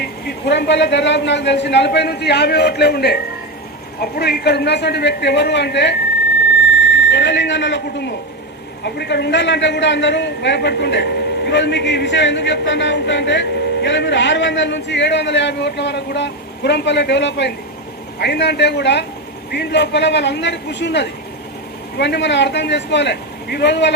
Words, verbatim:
ఈ కురంపల్ల దాదాపు నాకు తెలిసి నలభై నుంచి యాభై ఓట్లే ఉండే. అప్పుడు ఇక్కడ ఉన్నటువంటి వ్యక్తి ఎవరు అంటే దొరలింగన్నల కుటుంబం. అప్పుడు ఇక్కడ ఉండాలంటే కూడా అందరూ భయపడుతుండే. ఈరోజు మీకు ఈ విషయం ఎందుకు చెప్తానా ఉంటా అంటే ఇలా మీరు ఆరు వందల నుంచి ఏడు వందల యాభై ఓట్ల వరకు కూడా కురంపల్లె డెవలప్ అయింది. అయిందంటే కూడా దీని లోపల వాళ్ళందరికీ కృషి ఉన్నది. ఇవన్నీ మనం అర్థం చేసుకోవాలి. ఈ రోజు